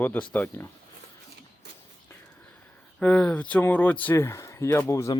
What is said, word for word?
Достатньо. В цьому році я був за